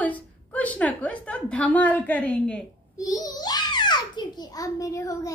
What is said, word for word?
कुछ कुछ ना कुछ तो धमाल करेंगे, क्योंकि अब मेरे हो गए